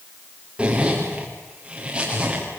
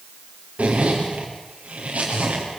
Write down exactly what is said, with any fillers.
(no speech)